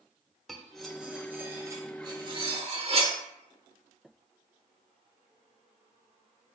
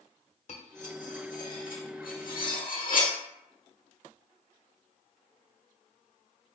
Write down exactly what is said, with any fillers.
(no speech)